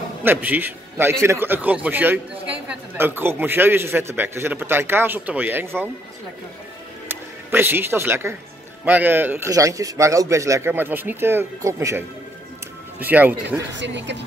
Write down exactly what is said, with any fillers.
Nee, precies. Nou, ik vind een, een croque monsieur. Het is geen vette bek. Een croque monsieur is een vette bek. Er zit een partij kaas op, daar word je eng van. Dat is lekker. Precies, dat is lekker. Maar uh, gezantjes waren ook best lekker, maar het was niet uh, croque monsieur. Dus die houden het goed.